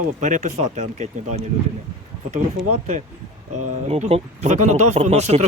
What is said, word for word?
переписати анкетні дані людини, фотографувати. Ну, Тут про, законодавство про, про, наше